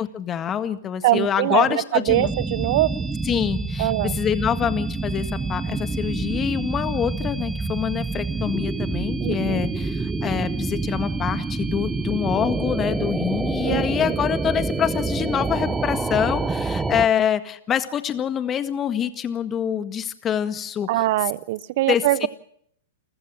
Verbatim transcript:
Portugal, então, assim, eu Também na agora na estou de no cabeça de novo? sim, Hã. precisei novamente fazer essa pa essa cirurgia e uma outra, né, que foi uma nefrectomia também, que é Uhum. eh, precisa tirar uma parte do de um órgão, né, do rim, e aí agora eu tô nesse processo de nova recuperação, eh, mas continuo no mesmo ritmo do descanso, Ah, isso que eu ia s ter si pergun